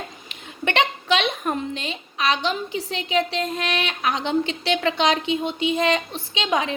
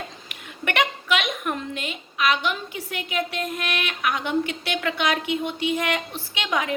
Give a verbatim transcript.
बेटा कल हमने आगम किसे कहते हैं, आगम कितने प्रकार की होती है, उसके बारे